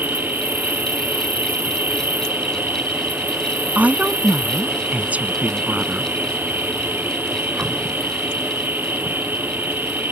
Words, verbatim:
I don't know, answered Big Brother.